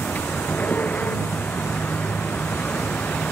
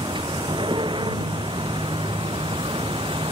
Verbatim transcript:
(no speech)